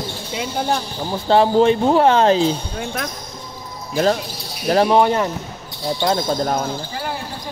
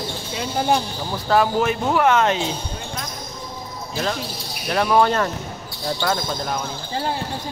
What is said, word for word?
Kwenta lang. Kamusta ang buhay-buhay? Kwenta? Dala, dala mo ko yan. Kaya tara, nagpadala ko nila.